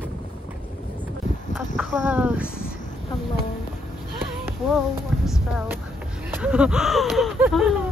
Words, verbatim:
Up close. Hello. Hi. Whoa, I just fell.